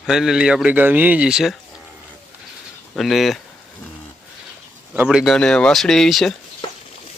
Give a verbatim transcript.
finally આપણી ગાય વીજી છે અને આપણી ગાને વાસળી આવી છે